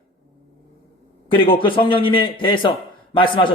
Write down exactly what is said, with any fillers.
그리고 그 성령님에 대해서 말씀하셨습니다.